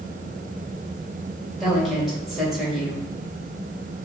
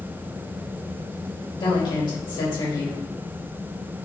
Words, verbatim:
Delicate, censor you.